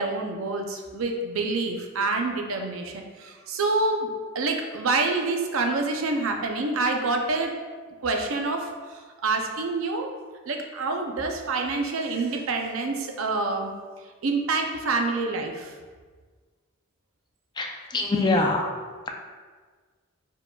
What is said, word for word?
own goals with belief and determination. So like while this conversation happening, I got a question of asking you, like how does financial independence uh, impact family life? Yeah.